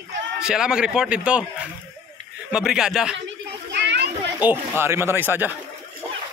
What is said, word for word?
Siya lang mag-report dito. Mabrigada. Oh, ari man na isa dyan.